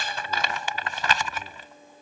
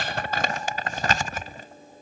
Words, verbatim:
(no speech)